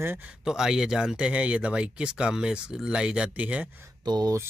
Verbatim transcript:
हैं। तो आइए जानते हैं ये दवाई किस काम में लाई जाती है। तो